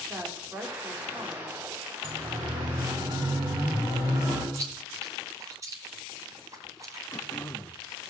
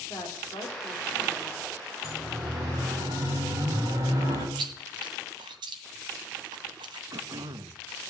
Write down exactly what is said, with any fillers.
That's breakfast.